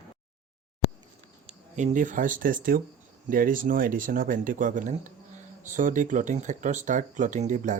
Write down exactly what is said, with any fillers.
In the first test tube, there is no addition of anticoagulant, so the clotting factor starts clotting the blood.